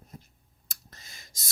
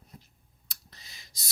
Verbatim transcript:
(no speech)